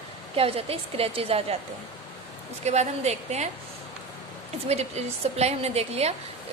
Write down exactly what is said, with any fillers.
क्या हो जाते हैं, स्क्रैचेज आ जाते हैं। उसके बाद हम देखते हैं इसमें ड्रिप सप्लाई हमने देख लिया।